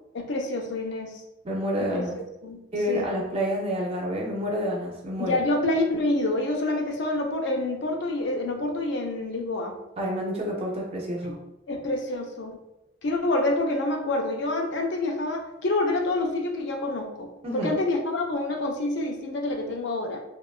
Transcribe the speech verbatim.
Es precioso, Inés. Me muero de Es ganas. precioso. Ir a Sí. las playas de Algarve, me muero de ganas, me Ya, muero. yo a playas no he ido. He ido solamente solo en Opor- en Porto y en Oporto y en Lisboa. Ay, me han dicho que Porto es precioso. Es precioso. Quiero volver porque no me acuerdo. Yo an- antes viajaba, quiero volver a todos los sitios que ya conozco, porque Ujú. antes viajaba con una conciencia distinta que la que tengo ahora.